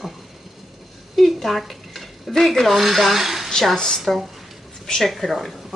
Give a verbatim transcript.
O. I tak wygląda ciasto w przekroju.